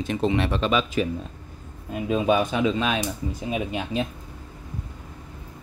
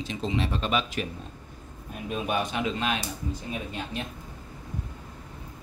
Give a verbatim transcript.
trên cùng này và các bác chuyển đường vào sang đường này mà mình sẽ nghe được nhạc nhé.